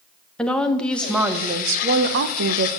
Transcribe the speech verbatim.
And on these monuments one often gets